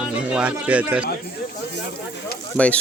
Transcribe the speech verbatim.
હું વાત છે ભાઈ